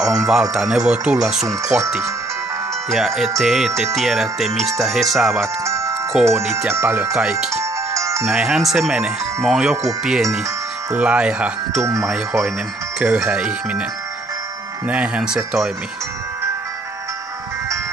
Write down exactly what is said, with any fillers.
on valta, ne voi tulla sun koti. Ja te ette tiedätte, mistä he saavat koodit ja paljon kaikki. Näinhän se menee. Mä oon joku pieni, laiha, tummaihoinen, köyhä ihminen. Näinhän se toimii.